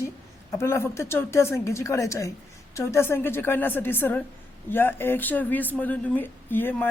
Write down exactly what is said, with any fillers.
आपल्याला फक्त चौथ्या संख्येची काढायची आहे। चौथ्या संख्येची काढण्यासाठी सरळ या एकशे वीस मधून तुम्ही ए